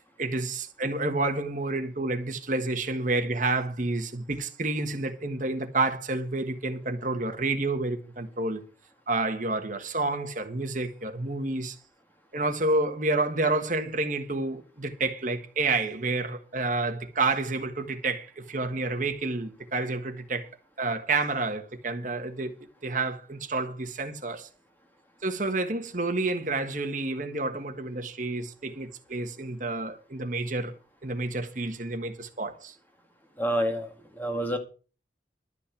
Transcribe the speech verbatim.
It is en- evolving more into like digitalization, where we have these big screens in the in the in the car itself, where you can control your radio, where you can control uh, your your songs, your music, your movies. And also we are they are also entering into the tech like A I, where uh, the car is able to detect if you're near a vehicle. The car is able to detect uh, camera. If they can, uh, they they have installed these sensors. So, so I think slowly and gradually, even the automotive industry is taking its place in the in the major in the major fields, in the major spots. Oh yeah, that was a